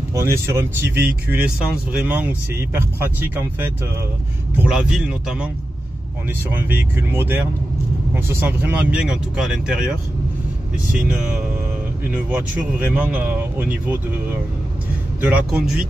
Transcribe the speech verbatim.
On est sur un petit véhicule essence vraiment où c'est hyper pratique en fait euh, pour la ville notamment. On est sur un véhicule moderne. On se sent vraiment bien en tout cas à l'intérieur. Et c'est une, euh, une voiture vraiment euh, au niveau de, euh, de la conduite